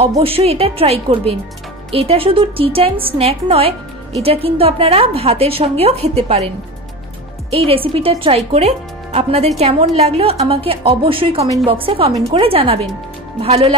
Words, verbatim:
অবশ্যই এটা ট্রাই করবেন। এটা শুধু টি টাইম স্ন্যাক নয়, এটা কিন্তু আপনারা ভাতের সঙ্গেও খেতে পারেন। এই রেসিপিটা ট্রাই করে আপনাদের কেমন লাগলো আমাকে অবশ্যই কমেন্ট বক্সে কমেন্ট করে জানাবেন। ভালো